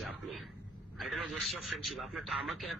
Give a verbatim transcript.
আপনি এটা gesture of friendship, আপনি তো আমাকে